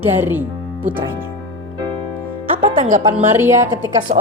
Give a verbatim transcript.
dari putranya. Apa tanggapan Maria ketika seorang